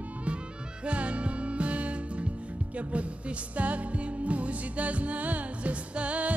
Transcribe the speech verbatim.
Χάνομαι κι από τη στάχτη μου ζητάς να ζεστά